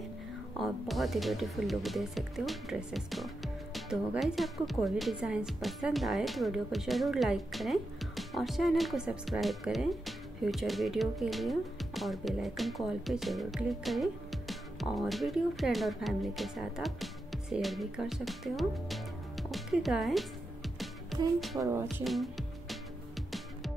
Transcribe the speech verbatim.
और बहुत ही beautiful look दे सकते हो ड्रेसेस को। तो गाइज आपको कोई भी डिज़ाइंस पसंद आए तो वीडियो को ज़रूर लाइक करें और चैनल को सब्सक्राइब करें फ्यूचर वीडियो के लिए, और बेल आइकन कॉल पे ज़रूर क्लिक करें और वीडियो फ्रेंड और फैमिली के साथ आप शेयर भी कर सकते हो। Okay guys, thanks for watching.